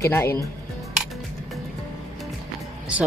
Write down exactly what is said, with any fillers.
kinain. So